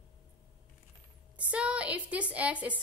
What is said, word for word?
So if this x is